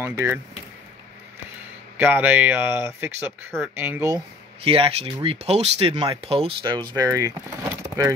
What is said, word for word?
Longbeard. Got a uh, fix up Kurt Angle. He actually reposted my post. I was very, very